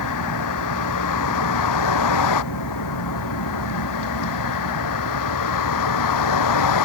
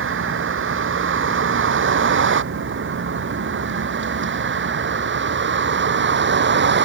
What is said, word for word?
(no speech)